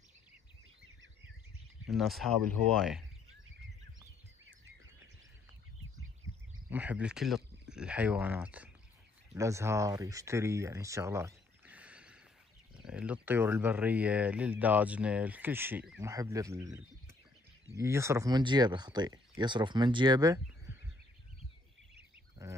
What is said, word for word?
من أصحاب الهواية، محب لكل الحيوانات، الأزهار، يشتري يعني الشغلات، للطيور البرية، للداجنة، لكل شيء، محب لل... يصرف من جيبه، خطيء يصرف من جيبه